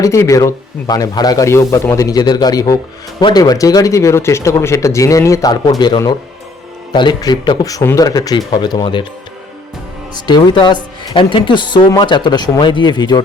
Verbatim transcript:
গাড়িতেই বেরো, মানে ভাড়া গাড়ি হোক বা তোমাদের নিজেদের গাড়ি হোক, হোয়াট এভার, যে গাড়িতে বেরো চেষ্টা করবে সেটা জেনে নিয়ে তারপর বেরোনোর, তাহলে ট্রিপটা খুব সুন্দর একটা ট্রিপ হবে তোমাদের। Stay with us and thank you so much এতটা সময় দিয়ে ভিডিও